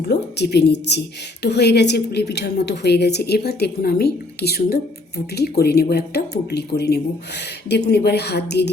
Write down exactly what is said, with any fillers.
গুলো চিপে নিচ্ছি। তো হয়ে গেছে, পুলি পিঠার মতো হয়ে গেছে। এবার দেখুন আমি কি সুন্দর পুটলি করে নেব, একটা পুটলি করে নেব। দেখুন এবারে হাত দিয়ে